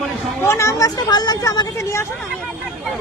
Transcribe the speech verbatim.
কোন আম গাছটা ভালো লাগছে আমাদেরকে নিয়ে আসুন।